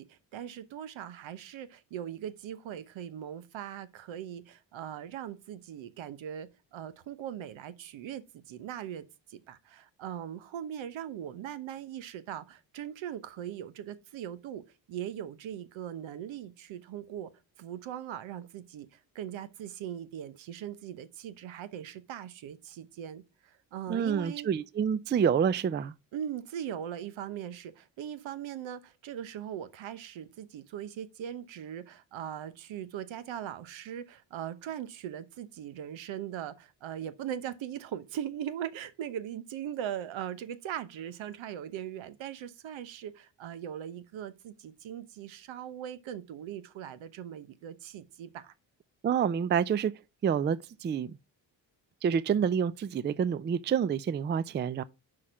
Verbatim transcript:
但是多少还是有一个机会可以萌发，可以呃让自己感觉呃通过美来取悦自己、纳悦自己吧。嗯，后面让我慢慢意识到，真正可以有这个自由度，也有这一个能力去通过服装啊，让自己更加自信一点，提升自己的气质，还得是大学期间。嗯，因嗯，就为已经自由了是吧？嗯，自由了，一方面是，另一方面呢，这个时候我开始自己做一些兼职，呃，去做家教老师，呃，赚取了自己人生的，呃，也不能叫第一桶金，因为那个离金的呃这个价值相差有一点远，但是算是呃有了一个自己经济稍微更独立出来的这么一个契机吧。哦，明白，就是有了自己就是真的利用自己的一个努力挣的一些零花钱，然